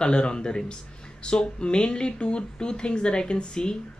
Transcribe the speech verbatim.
color on the rims. So mainly two two things that I can see